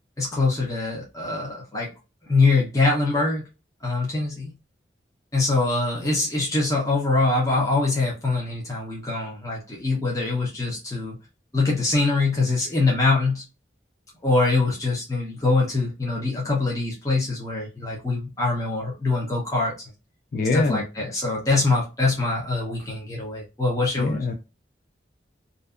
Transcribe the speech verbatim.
It's closer to uh like near Gatlinburg, um, Tennessee. And so uh it's it's just uh, overall I've al- always had fun anytime we've gone like to eat, whether it was just to look at the scenery because it's in the mountains, or it was just you know, going to you know the, a couple of these places where like we I remember doing go karts and stuff Yeah, like that. So that's my that's my uh weekend getaway. Well, what's yours? yeah.